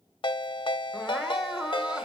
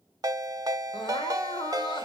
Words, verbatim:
(no speech)